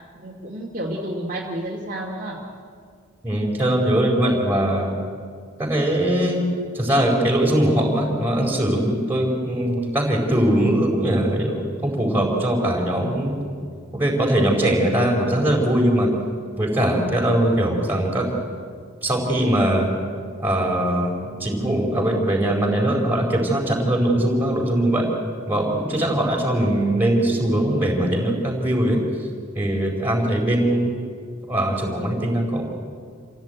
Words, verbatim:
cũng kiểu đi tù vì ma túy hay sao nữa. Ừ, theo tôi nhớ là như vậy. Và các cái thật ra là cái nội dung của họ á, nó đang sử dụng tôi các cái từ ngữ cũng như là cái không phù hợp cho cả nhóm. Ok, có thể nhóm trẻ người ta cảm giác rất là vui, nhưng mà với cả theo tôi hiểu rằng các sau khi mà à, chính phủ à, về, về nhà mặt nhà nước họ đã kiểm soát chặt hơn nội dung các nội dung như vậy, và cũng chưa chắc họ đã cho mình lên xu hướng để mà nhận được các view ấy. Thì An thấy bên uh, trưởng phòng marketing đang có